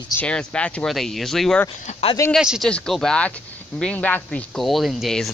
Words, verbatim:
shares back to where they usually were. I think I should just go back and bring back the golden days